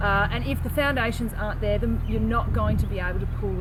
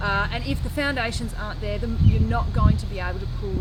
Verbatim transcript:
Uh, and if the foundations aren't there, then you're not going to be able to pull